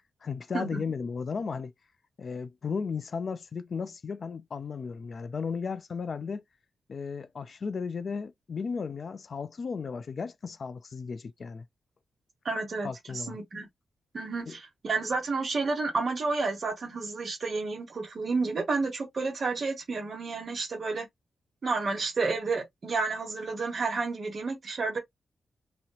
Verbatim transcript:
Hani bir Hı daha da hı. yemedim oradan ama hani e, bunu insanlar sürekli nasıl yiyor ben anlamıyorum yani. Ben onu yersem herhalde e, aşırı derecede bilmiyorum ya sağlıksız olmaya başlıyor. Gerçekten sağlıksız yiyecek yani Evet, evet, baktığın zaman. kesinlikle. Hı hı. Yani zaten o şeylerin amacı o ya. Zaten hızlı işte yemeyeyim, kurtulayım gibi. Ben de çok böyle tercih etmiyorum. Onun yerine işte böyle normal işte evde yani hazırladığım herhangi bir yemek dışarıda